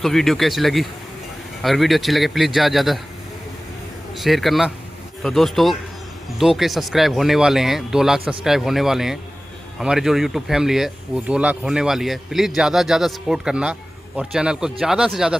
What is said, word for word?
तो वीडियो कैसी लगी, अगर वीडियो अच्छी लगे प्लीज़ ज़्यादा ज़्यादा शेयर करना। तो दोस्तों दो के सब्सक्राइब होने वाले हैं, दो लाख सब्सक्राइब होने वाले हैं। हमारी जो यूट्यूब फैमिली है वो दो लाख होने वाली है। प्लीज़ ज़्यादा से ज़्यादा सपोर्ट करना और चैनल को ज़्यादा से ज़्यादा